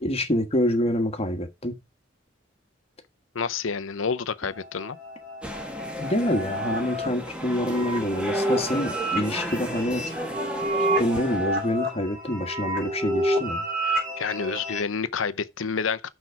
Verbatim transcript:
İlişkideki özgüvenimi kaybettim. Nasıl yani? Ne oldu da kaybettin lan? Genel ya. Hani kendi tutumlarımdan dolayı. Aslında senin ilişkide hani tutumlarımla özgüvenimi kaybettim. Başından böyle bir şey geçti mi? Yani özgüvenini kaybettin miden